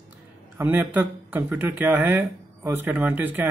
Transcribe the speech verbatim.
हमने अब तक कंप्यूटर क्या है और उसके एडवांटेज क्या